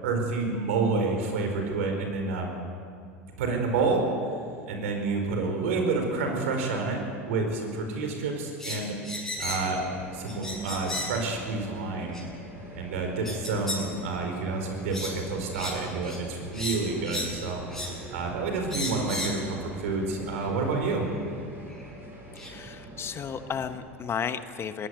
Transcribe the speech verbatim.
earthy mole flavor to it, and then um, put it in a bowl, and then you put a little bit of creme fraiche on it with some tortilla strips and uh, some uh, fresh squeezed lime, and uh, dip some. Uh, you can also dip like a tostada into it. It's really good. So uh, that would definitely be one of my favorite comfort foods. Uh, what about you? So um, my favorite